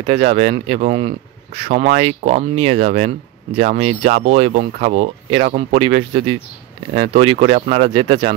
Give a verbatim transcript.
খেতে যাবেন এবং সময় কম নিয়ে যাবেন, যে আমি যাব এবং খাবো, এরকম পরিবেশ যদি তৈরি করে আপনারা যেতে চান